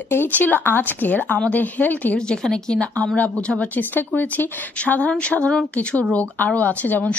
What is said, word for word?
এই ছিল আজকের আমাদের হেলথ টিপস, যেখানে কিনা আমরা বোঝাবার চেষ্টা করেছি সাধারণ সাধারণ কিছু রোগ আরো আছে, যেমন